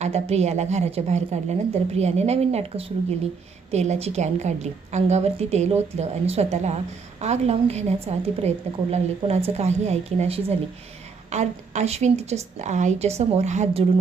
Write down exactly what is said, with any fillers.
आता प्रियाला घराच्या बाहेर काढल्यानंतर प्रियाने नवीन नाटकं सुरू केली. तेलाची कॅन काढली, अंगावरती तेल ओतलं आणि स्वतःला आग लावून घेण्याचा ती प्रयत्न करू लागली. कोणाचं काही ऐकीनाशी झाली. आ अश्विन तिच्या आईच्या समोर हात जोडून